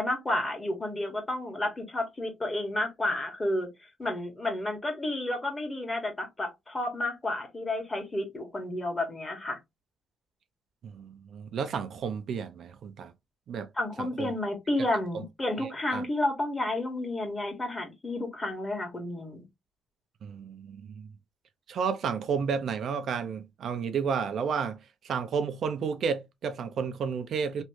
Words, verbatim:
มากกว่าอยู่คนเดียวก็ต้องรับผิดชอบชีวิตตัวเองมากกว่าคือเหมือนเหมือนมันก็ดีแล้วก็ไม่ดีนะแต่ตักแบบชอบมากกว่าที่ได้ใช้ชีวิตอยู่คนเดียวแบบนี้ค่ะอืมแล้วสังคมเปลี่ยนไหมคุณตั๊กแบบสังคสัมงเปคลี่ยมนไหมเปลี่ยนสังคมเปลี่ยนทุกครั้งอ่ะที่เราต้องย้ายโรงเรียนย้ายสถานที่ทุกครั้งเลยค่ะคุณยิมอืมชอบสังคมแบบไหนมากกว่ากันเอางี้ดีกว่า ระหว่างสังคมคนภูเก็ตกับสังคมคนกรุงเทพที่